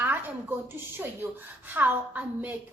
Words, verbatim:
I am going to show you how I make